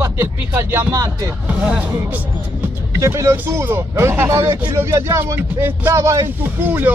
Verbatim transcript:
Fate il pija al diamante. ¡Qué pelotudo! La última vez que lo vi al Diamond estaba en tu culo.